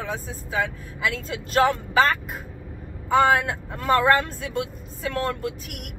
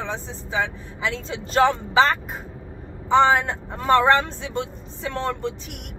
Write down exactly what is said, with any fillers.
assistant. I need to jump back on my Ramsey Simone boutique